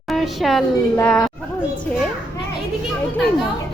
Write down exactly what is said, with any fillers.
মাশাআল্লাহ বলছে